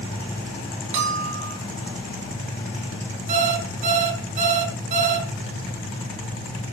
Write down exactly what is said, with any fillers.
(no speech)